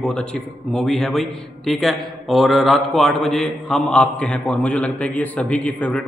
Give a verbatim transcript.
बहुत अच्छी मूवी है भाई, ठीक है। और रात को आठ बजे हम आपके हैं कौन, मुझे लगता है कि ये सभी की फेवरेट